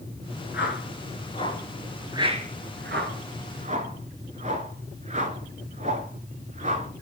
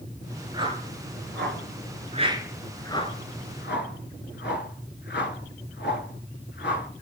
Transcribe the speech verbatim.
(no speech)